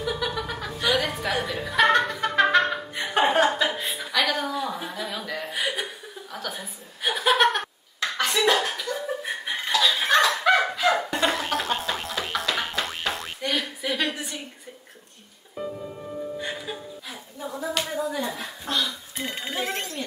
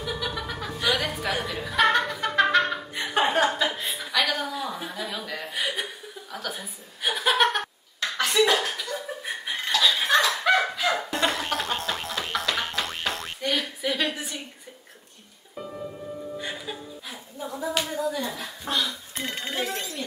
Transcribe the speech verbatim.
それで使えてる。相方のあれを読んで、あとはセンス。あ、死んだ。セブンシンクセック。はい、おなのでだね。あ、おなので見え